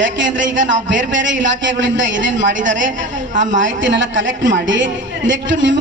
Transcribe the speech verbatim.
ಯಾಕೆಂದ್ರೆ ಈಗ ನಾವು ಬೇರೆ ಬೇರೆ ಇಲಾಖೆಗಳಿಂದ ಏನೇನು ಮಾಡಿದ್ದಾರೆ ಆ ಮಾಹಿತಿನೆಲ್ಲ ಕಲೆಕ್ಟ್ ಮಾಡಿ ನೆಕ್ಸ್ಟ್ ನಿಮ್ಗೆ